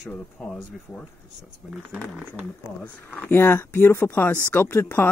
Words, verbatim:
Show the paws before. That's my new thing. I'm showing the paws. Yeah, beautiful paws, sculpted paws.